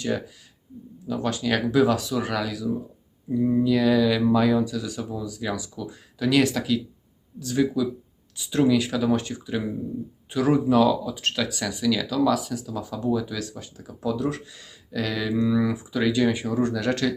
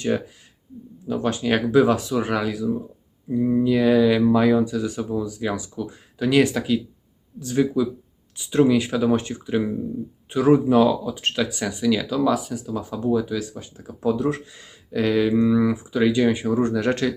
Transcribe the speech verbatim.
gdzie no właśnie jak bywa surrealizm nie mający ze sobą związku. To nie jest taki zwykły strumień świadomości, w którym trudno odczytać sensy. Nie, to ma sens, to ma fabułę, to jest właśnie taka podróż, w której dzieją się różne rzeczy.